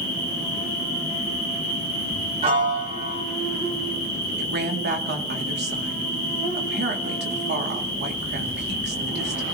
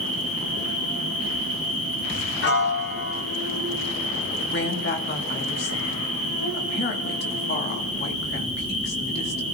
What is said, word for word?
It ran back on either side, apparently to the far-off white-crowned peaks in the distance.